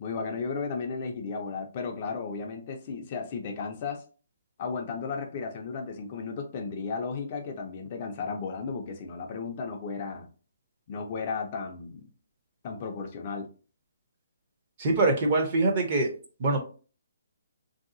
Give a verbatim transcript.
Muy bacano, yo creo que también elegiría volar, pero claro, obviamente si, o sea, si te cansas aguantando la respiración durante cinco minutos, tendría lógica que también te cansaras volando, porque si no la pregunta no fuera, no fuera tan, tan proporcional. Sí, pero es que igual fíjate que, bueno,